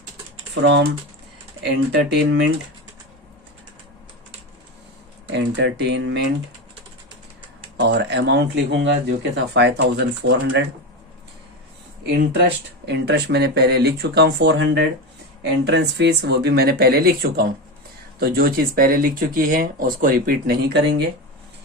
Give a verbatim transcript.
from entertainment entertainment और amount लिखूंगा जो कि था five thousand four hundred. Interest interest मैंने पहले लिख चुका हूं फोर हंड्रेड। एंट्रेंस फीस वो भी मैंने पहले लिख चुका हूं, तो जो चीज पहले लिख चुकी है उसको रिपीट नहीं करेंगे।